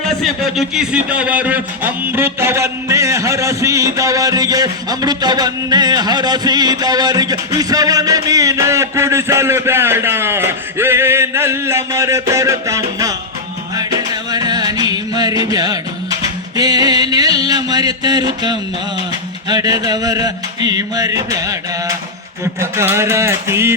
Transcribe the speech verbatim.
ಬದುಕಿಸಿದವರು ಅಮೃತವನ್ನೇ ಹರಸಿದವರಿಗೆ ಅಮೃತವನ್ನೇ ಹರಸಿದವರಿಗೆ ವಿಷವನ್ನು ನೀನು ಕುಡಿಸಲು ಬೇಡ ಏನೆಲ್ಲ ಮರೆತರು ತಮ್ಮ ಹಡೆದವರ ನೀ ಮರಿಬ್ಯಾಡ ಏನೆಲ್ಲ ಮರೆತರು ತಮ್ಮ ಹಡೆದವರ ನೀ ಮರಿಬ್ಯಾಡ ಉಪಕಾರ